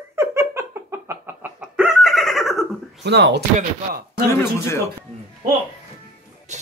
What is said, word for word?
훈아 어떻게 해야 될까? 그림을 보세요. 응. 어?